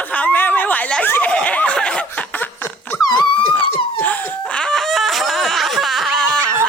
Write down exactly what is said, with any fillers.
ค่ะแม่ไม่ไหวแล้วเย่